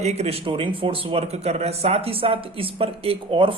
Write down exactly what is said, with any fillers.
एक restoring force work कर रहा है, साथ ही साथ इस पर एक और